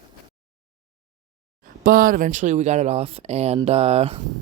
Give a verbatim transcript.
But eventually we got it off, and, uh...